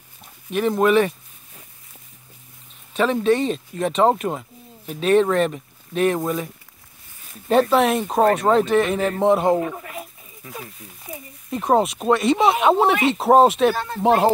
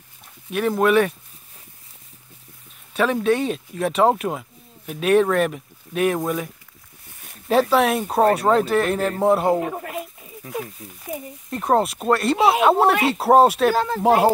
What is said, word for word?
Get him, Willie. Tell him dead. You got to talk to him. A dead rabbit. Dead, Willie. That thing crossed right there in that mud hole. He crossed square. He must, I wonder if he crossed that mud hole.